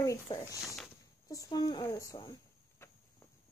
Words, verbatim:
read first? This one or this one?